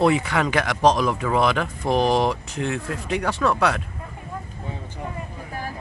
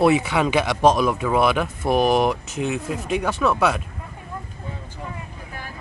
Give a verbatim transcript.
Or you can get a bottle of Dorada for two fifty. That's not bad.